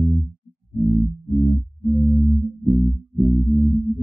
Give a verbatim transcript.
(no speech)